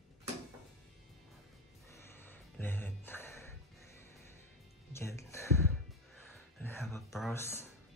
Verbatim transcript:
Let it get, let have a brush